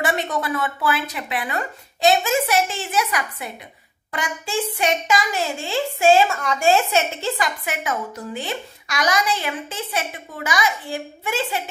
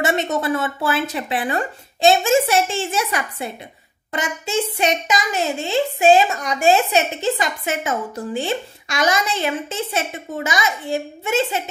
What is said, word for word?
కూడా మీకు ఒక నోట్ పాయింట్ చెప్పాను. Every set is a subset. ప్రతి సెట్ అనేది సేమ్ అదే సెట్ కి సబ్సెట్ అవుతుంది. అలానే ఎంటీ సెట్ కూడా ఎవ్రీ సెట్